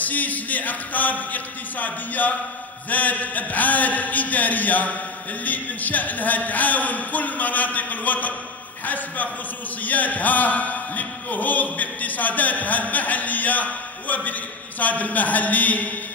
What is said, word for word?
تأسيس لأقطاب اقتصادية ذات أبعاد إدارية اللي من شأنها تعاون كل مناطق الوطن حسب خصوصياتها للنهوض باقتصاداتها المحلية وبالاقتصاد المحلي